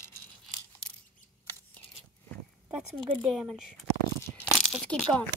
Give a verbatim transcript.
That's some good damage. Let's keep going.